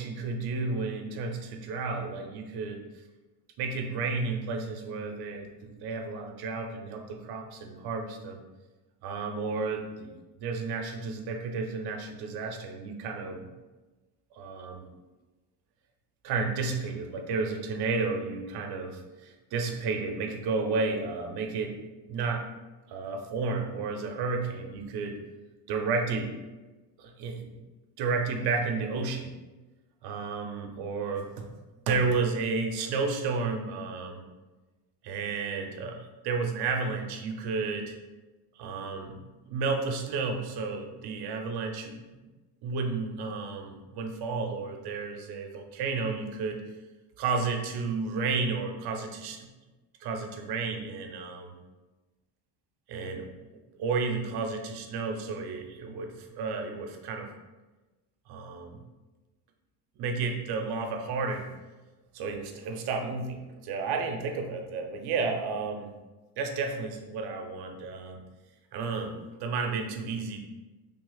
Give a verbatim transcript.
you could do when it turns to drought. Like you could make it rain in places where they they have a lot of drought and help the crops and harvest them. Um, or there's a national dis- they picked it as a national disaster, and you kind of um, kind of dissipate it. Like there was a tornado, you kind of dissipate it, make it go away, uh, make it not uh, form. Or as a hurricane, you could direct it in, direct it back in the ocean. Um, or there was a snowstorm um, and uh, there was an avalanche. You could um, melt the snow so the avalanche wouldn't um, wouldn't fall. Or if there's a volcano, you could cause it to rain or cause it to sh- cause it to rain and um, and or even cause it to snow so it, it would uh, it would kind of um, make it the lava harder so it would, st- it would stop moving. So I didn't think about that, but yeah, um, that's definitely what I want. Um, I don't know, that might have been too easy